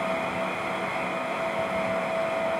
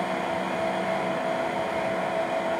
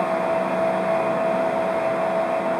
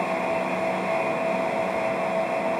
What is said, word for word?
(no speech)